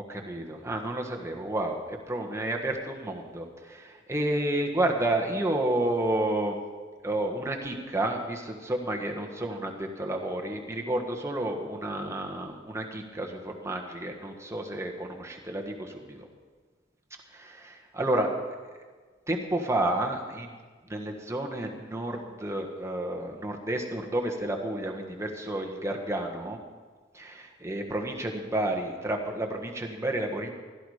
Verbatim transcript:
Ho capito. Ah, non lo sapevo, wow, è proprio mi hai aperto un mondo. E guarda, io ho una chicca, visto insomma che non sono un addetto ai lavori, mi ricordo solo una, una chicca sui formaggi che non so se conosci, te la dico subito. Allora, tempo fa, in- nelle zone nord, eh, nord-est, nord-ovest della Puglia, quindi verso il Gargano, eh, provincia di Bari, tra la provincia di Bari e la, pori-